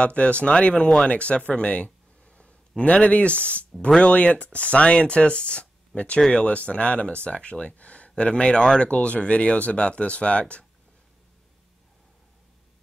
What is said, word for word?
about this, not even one except for me. None of these brilliant scientists, materialists and atomists actually, that have made articles or videos about this fact.